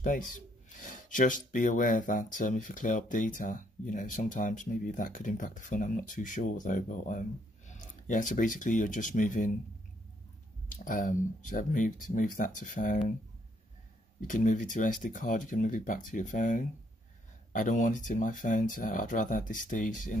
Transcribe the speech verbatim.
space. Just be aware that um, if you clear up data, you know, sometimes maybe that could impact the phone. I'm not too sure though, but um, yeah, so basically you're just moving, um, so I've moved, moved that to phone. You can move it to S D card, you can move it back to your phone. I don't want it in my phone, so I'd rather at this stage, you